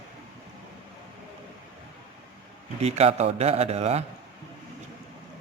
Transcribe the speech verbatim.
di katoda adalah